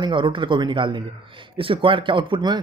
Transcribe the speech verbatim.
और रोटर को भी निकाल देंगे। इसके क्वायर के आउटपुट में